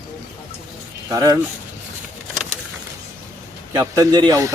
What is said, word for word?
कारण कॅप्टन जरी आउट